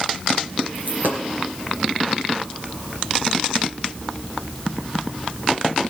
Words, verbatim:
(no speech)